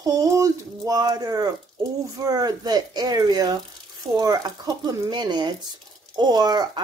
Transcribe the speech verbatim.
hold water over the area for a couple of minutes, or